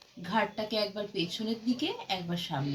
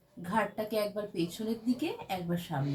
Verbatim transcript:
ঘাড়টাকে একবার পেছনের দিকে একবার সামনে।